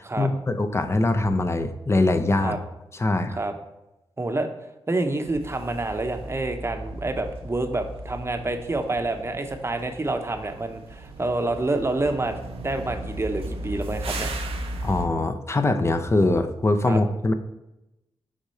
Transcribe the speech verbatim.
ครับมันเปิดโอกาสให้เราทำอะไรหลายๆอย่างครับใช่ครับครับโอ้แล้วแล้วอย่างนี้คือทำมานานแล้วอย่างไอ้การไอ้แบบเวิร์กแบบทำงานไปเที่ยวไปอะไรแบบเนี้ยไอ้สไตล์เนี้ยที่เราทำเนี่ยมันเราเราเริ่มเราเริ่มมาได้ประมาณกี่เดือนหรือกี่ปีแล้วไหมครับเนี่ยอ๋อถ้าแบบเนี้ยคือ work ค from รับ home ใช่ไหม